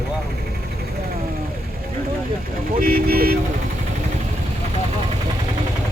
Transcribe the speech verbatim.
Wow.